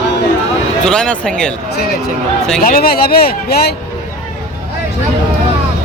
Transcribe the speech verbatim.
জোড়া না single? Single single যাবে ভাই, যাবে ভাই।